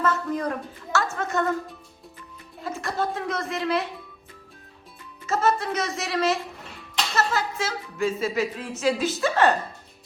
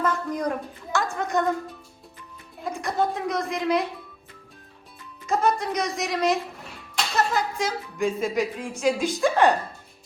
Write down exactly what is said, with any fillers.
Bakmıyorum. At bakalım. Hadi kapattım gözlerimi. Kapattım gözlerimi. Kapattım. Ve sepetin içine düştü mü?